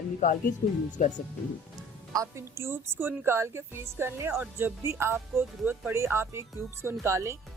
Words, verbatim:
निकाल के इसको यूज़ कर सकते हैं। आप इन क्यूब्स को निकाल के फ्रीज कर लें और जब भी आपको ज़रूरत पड़े आप एक क्यूब्स को निकालें